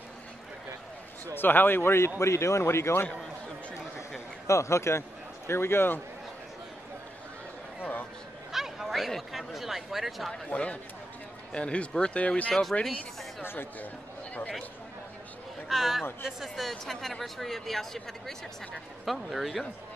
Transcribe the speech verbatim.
So Howie, what are you what are you doing? What are you going? I'm treating the cake. Oh, okay. Here we go. Hello. Hi, how are you? Hey. What kind would you like? White or chocolate? White. And whose birthday are we celebrating? It's right there. Perfect. Thank you very much. Uh, this is the tenth anniversary of the Osteopathic Research Center. Oh, there you go.